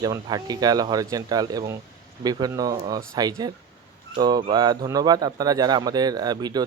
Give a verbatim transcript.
যেমন vertical, horizontal এবং বিভিন্ন সাইজের। তো ধন্যবাদ আপনারা যারা আমাদের ভিডিও